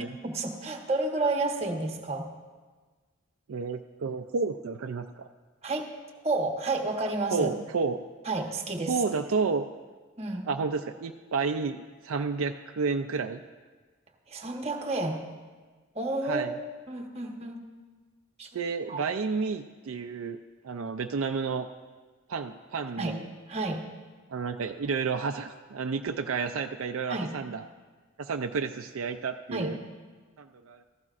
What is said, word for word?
そう、どれぐらい安いんですか？えーっと、フォーってわかりますか？はい。ほう、はい、わかります。フォー、フォー。はい、好きでフォーだす。と、あ、うん。本当ですか。一杯さんびゃくえんくらい。さんびゃくえん。おお。はい。うんうんうん。で、バインミーっていう、あの、ベトナムのパン、パンに、はい、はい、あの、なんかいろいろ挟あ肉とか野菜とかいろいろはい、挟んだ、挟んでプレスして焼いたっていうはい。サンドがある。